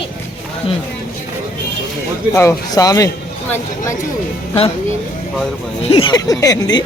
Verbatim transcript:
స్వామి ఏంది